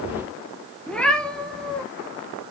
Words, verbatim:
(no speech)